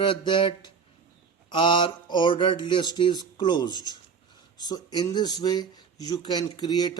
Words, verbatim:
that our ordered list is closed. So in this way you can create